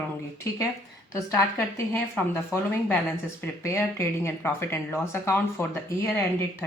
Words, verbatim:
होंगे। ठीक है, तो स्टार्ट करते हैं। From the following balances prepare trading and profit and loss account for the year ended